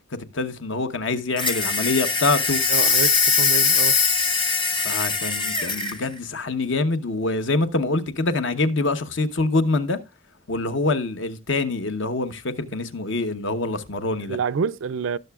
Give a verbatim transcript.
كانت ابتدت ان هو كان عايز يعمل العمليه بتاعته. اه عملت استيفان باين اه. فكان كان بجد سحلني جامد، وزي ما انت ما قلت كده كان عاجبني بقى شخصيه سول جودمان ده، واللي هو ال- التاني اللي هو مش فاكر كان اسمه ايه، اللي هو الاسمراني ده. العجوز ال-